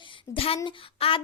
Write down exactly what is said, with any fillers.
धन आदि